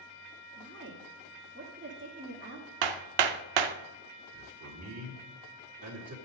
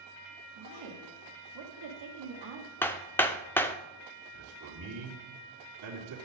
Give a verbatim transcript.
Why? What could have taken you out? For me, and it took